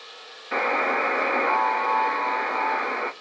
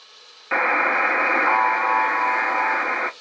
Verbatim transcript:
(no speech)